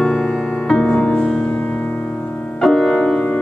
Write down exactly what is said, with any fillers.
(no speech)